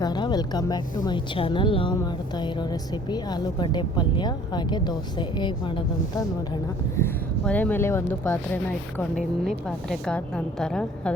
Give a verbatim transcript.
Welcome back to my channel. ನಾವು ಮಾಡ್ತಾ ಇರೋ ರೆಸಿಪಿ ಆಲೂಗಡ್ಡೆ ಪಲ್ಯ ಹಾಗೆ ದೋಸೆ ಹೇಗೆ ಮಾಡೋದಂತ ನೋಡೋಣ. ಒಲೆ ಮೇಲೆ ಒಂದು ಪಾತ್ರೆನ ಇಟ್ಕೊಂಡಿದ್ದೀನಿ. ಪಾತ್ರೆ ಕಾದ ನಂತರ